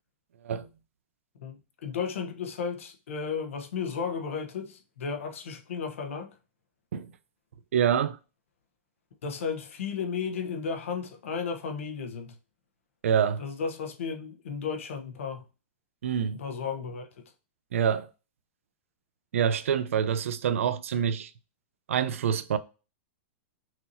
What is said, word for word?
Ja. Mhm. In Deutschland gibt es halt, äh, was mir Sorge bereitet, der Axel Springer Verlag, Ja, dass halt viele Medien in der Hand einer Familie sind. ja, Das ist das, was mir in, in Deutschland ein paar, ein hm, paar Sorgen bereitet. ja, ja, stimmt, weil das ist dann auch ziemlich einflussbar.